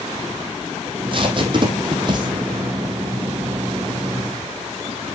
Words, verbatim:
(no speech)